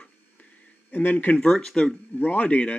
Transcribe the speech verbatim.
and then converts the raw data